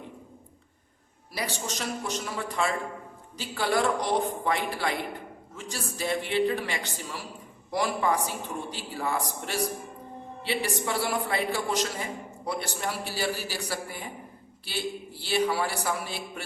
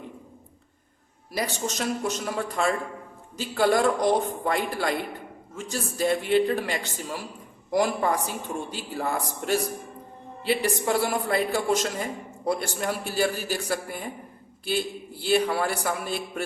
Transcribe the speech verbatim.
Next question, question number third. The color of white light which is deviated maximum on passing through the glass prism. ये dispersion of light का question है और इसमें हम clearly देख सकते हैं कि ये हमारे सामने एक